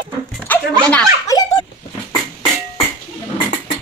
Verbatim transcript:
Yan na.